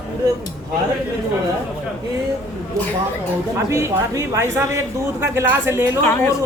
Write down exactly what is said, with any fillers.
पूरे भारत में जो है कि जो अभी अभी भाई साहब एक दूध का गिलास ले लो और